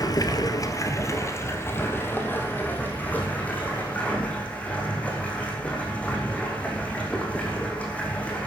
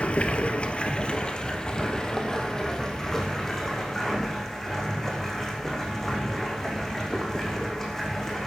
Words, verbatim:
(no speech)